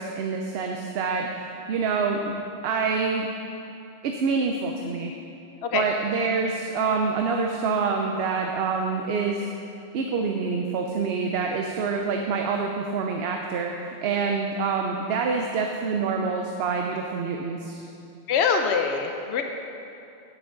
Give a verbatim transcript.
in the sense that, you know, I it's meaningful to me. Okay. But there's um, another song that um, is equally meaningful to me that is sort of like my other performing actor, and um, that is Death to the Normals by Beautiful Mutants. Really? Re